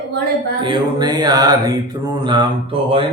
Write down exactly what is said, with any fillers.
એવું નહીં, આ રીતનું નામ તો હોય